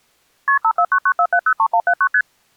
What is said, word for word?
(no speech)